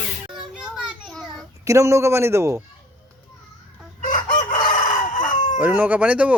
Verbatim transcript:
কিরম নৌকা বানিয়ে দেবো? ওই নৌকা বানিয়ে দেবো।